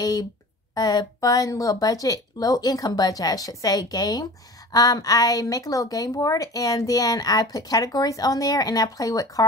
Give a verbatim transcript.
a, a fun little budget, low income budget, I should say, game. Um, I make a little game board, and then I put categories on there, and I play with cards.